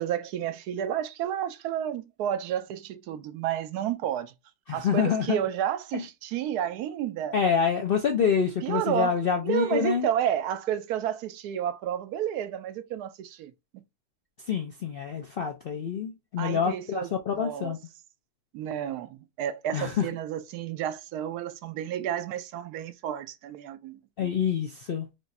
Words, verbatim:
aqui, minha filha, eu acho que ela, acho que ela pode já assistir tudo, mas não pode. As coisas que eu já assisti ainda, É, aí você deixa, o que você piorou. já, já Não, viu, mas né? então, é, as coisas que eu já assisti, eu aprovo, beleza, mas o que eu não assisti? Sim, sim, é de fato. Aí é Aí melhor vê se pela eu, sua aprovação. nossa, não, é- essas cenas assim de ação, elas são bem legais, mas são bem fortes também algumas. É isso.